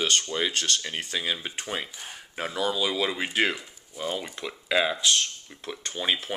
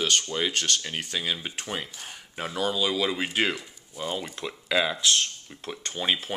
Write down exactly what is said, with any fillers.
this way, just anything in between. Now normally what do we do? Well, we put X, we put twenty point